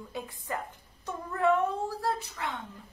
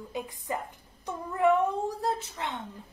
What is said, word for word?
except throw the drum.